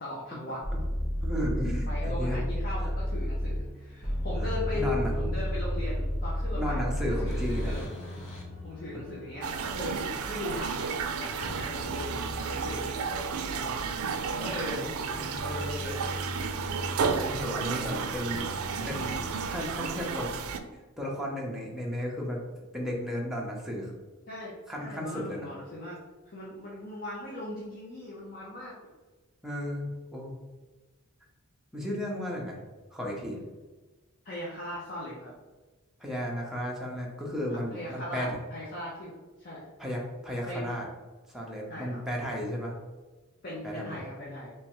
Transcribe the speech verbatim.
ตลอดทั้งวันไปโรงอาหารกินข้าวแล้วก็ถือหนังสือผมเดินไปผมเดินไปโรงเรียนตอนขึ้นรถนอนหนังสือของจริงเลยผมถือหนังสือนี้ตัวละครหนึ่งในในเมย์คือแบบเป็นเด็กเนิร์ดนอนหนังสือขั้นขั้นสุดเลยนะนอนหนังสือมากคือมันมันมันวางไม่ลงจริงๆนี่มันมันมากเออโอ้มันชื่อเรื่องว่าอะไรนะขออีกทีพยาคาซ่อนเหล็กครับพยานาคราซ่อนเหล็กก็คือมันมันแปลพยาคาที่ใช่พยาพยาคาซ่อนเหล็กมันแปลไทยใช่ไหมเป็นแปลไทยครับแปลไทย